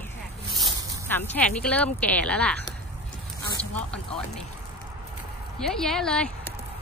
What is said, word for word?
สามแฉกนี่ก็เริ่มแก่แล้วล่ะเอาเฉพาะอ่อนๆนี่เยอะแยะเลย